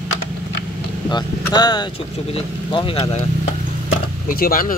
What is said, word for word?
Rồi, à, chụp chụp cái gì, bó cái gà rồi. Mình chưa bán được.